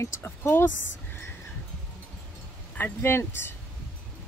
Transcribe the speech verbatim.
Of course, Advent